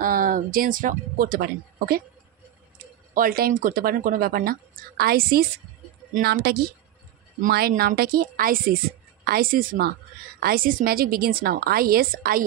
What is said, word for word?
জেন্টসরা করতে পারেন। ওকে, all time করতে পারেন, কোনো ব্যাপার না। আইসিস নামটা কি, মায়ের নামটা কি? আইসিস, আইসিস মা। ISIS magic begins now. I S I